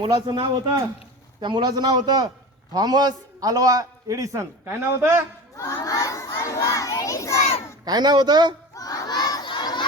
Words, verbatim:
मुलाचं नाव होतं, त्या मुलाचं नाव होतं थॉमस अल्वा एडिसन. काय नाव होतं? काय नाव होतं?